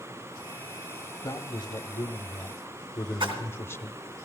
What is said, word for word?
That was what women like were the interesting.